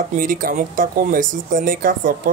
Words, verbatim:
आप मेरी कामुकता को महसूस करने का शपथ